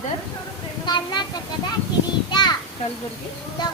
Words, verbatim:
ಕರ್ನಾಟಕದ ಕಿರೀಟ ಕಲಬುರಗಿ